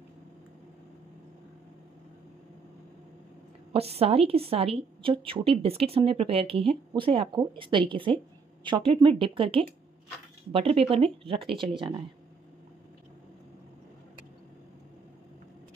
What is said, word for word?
और सारी की सारी जो छोटी बिस्किट्स हमने प्रिपेयर की हैं उसे आपको इस तरीके से चॉकलेट में डिप करके बटर पेपर में रखते चले जाना है।